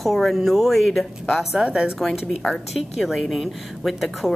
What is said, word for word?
coronoid fossa that is going to be articulating with the